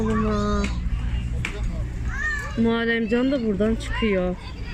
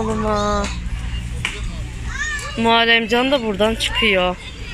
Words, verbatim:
Muharremcan da buradan çıkıyor.